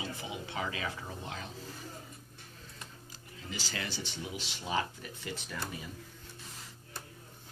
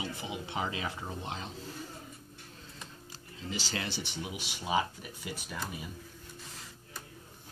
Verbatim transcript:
Don't fall apart after a while. And this has its little slot that it fits down in.